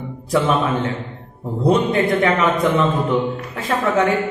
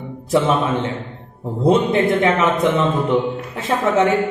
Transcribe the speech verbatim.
चलनात आणल्या, होन त्यांच्या त्या काळात चलनात होतं. अशा प्रकारे